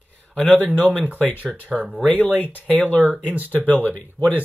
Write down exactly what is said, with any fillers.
Another nomenclature term, Rayleigh-Taylor instability. What is